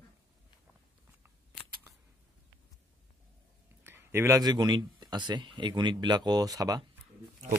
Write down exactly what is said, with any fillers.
এইবিলাক যে গণিত আছে এই গণিতবিলাকো চাবা